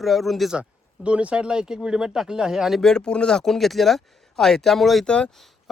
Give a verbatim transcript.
फूट रुंदीचा दोन्ही साईडला एक एक विडीमेट टाकलेला आहे आणि बेड पूर्ण झाकून घेतलेला आहे. त्यामुळं इथं